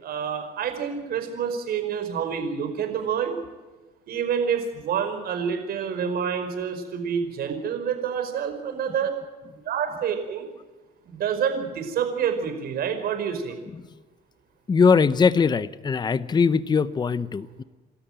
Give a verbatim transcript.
Uh, I think Christmas changes how we look at the world, even if one a little reminds us to be gentle with ourselves. Another, that feeling doesn't disappear quickly, right? What do you say? You are exactly right, and I agree with your point too.